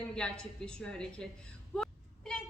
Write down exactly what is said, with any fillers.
gerçekleşiyor hareket. Bu